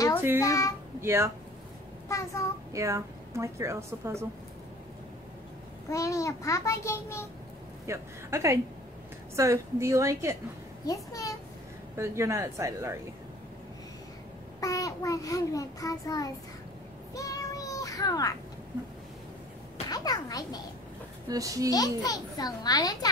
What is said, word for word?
YouTube. Elsa yeah. Puzzle. Yeah, like your Elsa puzzle. Granny and Papa gave me. Yep. Okay. So, do you like it? Yes, ma'am. But you're not excited, are you? But one hundred puzzle is very hard. I don't like it. She... It takes a lot of time.